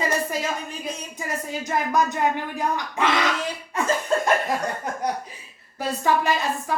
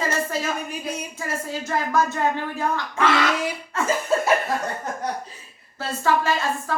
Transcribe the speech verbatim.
Tell us say you tell us say you drive bad drive me with your hot. But stop light as a stop.